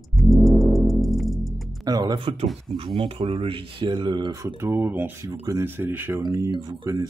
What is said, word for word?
Alors la photo, donc je vous montre le logiciel photo. Bon, si vous connaissez les Xiaomi, vous connaissez